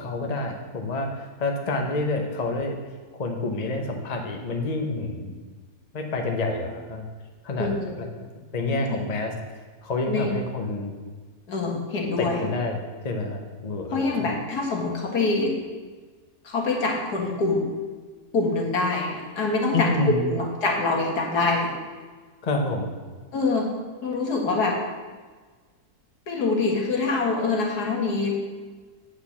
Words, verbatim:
เขาก็ได้ ผมว่าถ้าการที่ได้เขาได้ คนกลุ่มนี้ได้สัมผัสอีก มันยิ่ง ไม่ไปกันใหญ่เหรอครับ ขอืนาด ม น ในแง่ของ mass เขายังใน ทำให้คน เออ เห็นดต้ิวย ดกันได้ ใช่ไหมครับ? เออ เพราะอย่างแบบถ้าสมมุติเขาไป เขาไปจับคนกลุ่ม กลุ่มหนึ่งได้ อา ไม่ต้องจับกลุ่มหนึ่งหรอก จับเรายังจับได้เลย ครับผม เออ เรารู้สึกว่าแบบ ไม่รู้ดิ คือถ้าเอา เออ ราคาเท่านี้